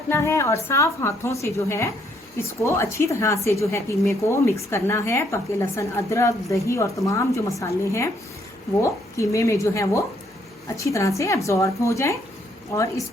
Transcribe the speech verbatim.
रखना है और साफ हाथों से जो है इसको अच्छी तरह से जो है कीमे को मिक्स करना है ताकि लहसुन, अदरक, दही और तमाम जो मसाले हैं वो कीमे में जो है वो अच्छी तरह से एब्जॉर्ब हो जाए। और इस